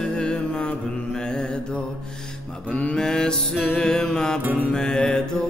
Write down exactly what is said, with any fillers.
Ma ben me dor, ma ben me se, ma ben me dor.